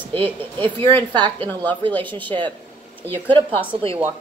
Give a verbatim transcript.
If you're in fact in a love relationship, you could have possibly walked